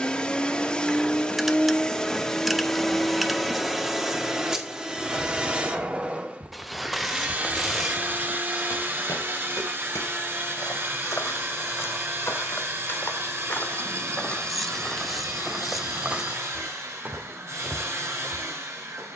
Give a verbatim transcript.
(no speech)